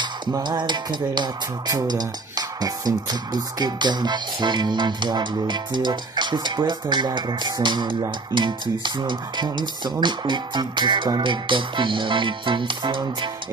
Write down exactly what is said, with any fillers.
marca della tortura. Asunto búsqueda interminable de respuesta a la razón o la intuición. No me son útiles para definir mi intención.